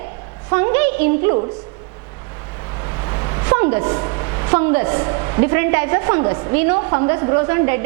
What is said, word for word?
fungi includes fungus. Fungus, different types of fungus. We know fungus grows on dead